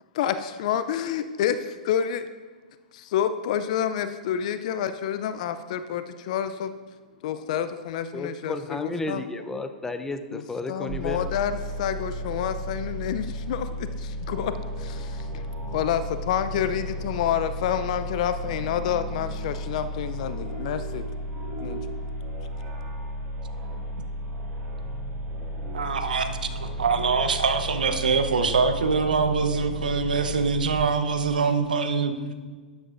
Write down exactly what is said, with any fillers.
پشمام. استوری صبح پا شدم استوریه که بچه ها دیدم افتر پارتی چهار صبح دخترها تو خونهشون نشسته. همینه دیگه، باید سریع استفاده کنی. مادر سگ و شما اصلا اینو نمیشناخته چیکار. خلاصه تو هم که ریدی تو معارفه، اونم که رفت اینا داد، من شاشیدم تو این زندگی. مرسی نینجا. سلام، شبتون بخیر. خوشحالم که داریم هم بازی میکنیم. مرسی نینجا هم بازی رو میکنیم.